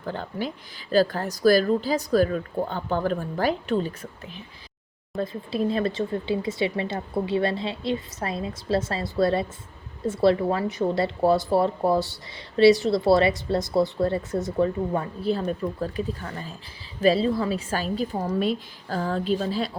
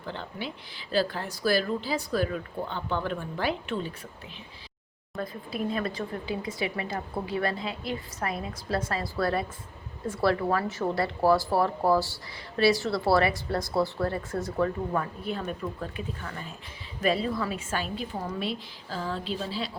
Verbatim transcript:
पर आपने रखा है। स्क्वायर रूट है, स्क्वायर रूट को आप पावर वन बाई टू लिख सकते हैं। नंबर फिफ्टीन है बच्चों, फिफ्टीन की स्टेटमेंट आपको गिवन है। If sine x plus sine square x is equal to one, show that cos for cos raised to the four x plus cos square x is equal to one. ये हमें prove करके दिखाना है। Value हमें sign की form में given है